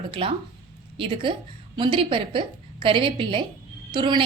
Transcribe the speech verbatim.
கொடுக்கலாம். இதுக்கு முந்திரி பருப்பு, கறிவேப்பிள்ளை, துருவின